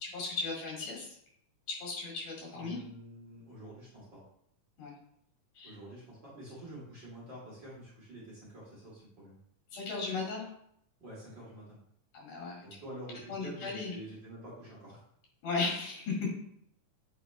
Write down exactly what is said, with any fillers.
Tu penses que tu vas faire une sieste? Tu penses que tu vas t'endormir? Mmh, aujourd'hui, je pense pas. Ouais. Aujourd'hui, je pense pas, mais surtout, je vais me coucher moins tard parce qu'hier, je me suis couché, il était cinq heures, c'est ça aussi le problème. cinq heures du matin? Ouais, cinq heures du matin. Ah bah ouais, Donc tu toi, à l'heure où tu complètement complètes, moi, décalé. j'étais j'étais même pas couché encore. Ouais.